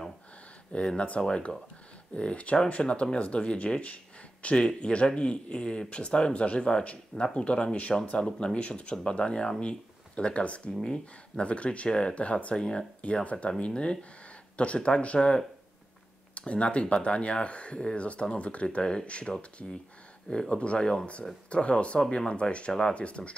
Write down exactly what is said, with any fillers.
na całego. Chciałem się natomiast dowiedzieć, czy jeżeli przestałem zażywać na półtora miesiąca lub na miesiąc przed badaniami lekarskimi na wykrycie T H C i amfetaminy, to czy także na tych badaniach zostaną wykryte środki odurzające. Trochę o sobie, mam dwadzieścia lat, jestem